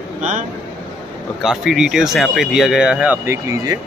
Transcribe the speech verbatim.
हाँ? और काफ़ी डिटेल्स यहाँ पे दिया गया है, आप देख लीजिए।